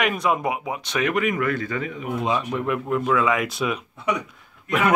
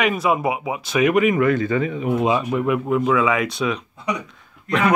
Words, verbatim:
Depends on what, what's here we're in, really, doesn't it? All that, when we're, when we're allowed to...